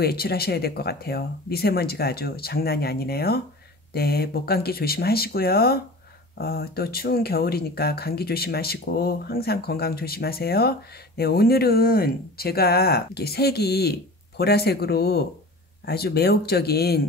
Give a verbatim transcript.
외출하셔야 될 것 같아요. 미세먼지가 아주 장난이 아니네요. 네, 목감기 조심하시고요. 어, 또 추운 겨울이니까 감기 조심하시고 항상 건강 조심하세요. 네, 오늘은 제가 이렇게 색이 보라색으로 아주 매혹적인